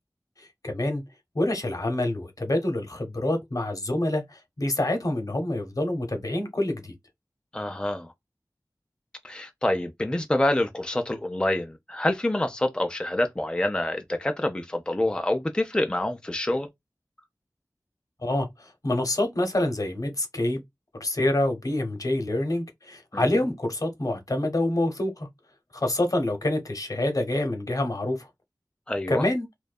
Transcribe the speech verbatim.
كمان ورش العمل وتبادل الخبرات مع الزملاء بيساعدهم إن هم يفضلوا متابعين كل جديد. أها. طيب بالنسبة بقى للكورسات الأونلاين، هل في منصات أو شهادات معينة الدكاترة بيفضّلوها أو بتفرق معاهم في الشغل؟ آه، منصات مثلا زي ميدسكيب، كورسيرا وبي ام جي ليرنينج اهم. عليهم كورسات معتمدة وموثوقة، خاصة لو كانت الشهادة جاية من جهة معروفة. أيوه. كمان